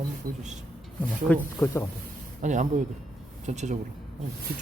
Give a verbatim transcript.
한번 보여주시죠. 글, 글자가 안 보여. 아니 안 보여도 전체적으로. 아니,